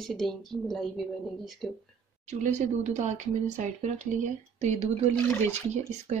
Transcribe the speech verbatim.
से दही की मलाई भी बनेगी इसके ऊपर। चूल्हे से दूध उतार के मैंने साइड पे रख लिया है। तो ये दूध वाली ये देचकी है, इसको